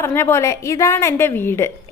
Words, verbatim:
പറഞ്ഞ പോലെ ഇതാണ് എൻ്റെ വീട്.